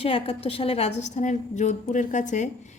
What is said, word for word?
উনিশশো একাত্তর সালে রাজস্থানের যোধপুরের কাছে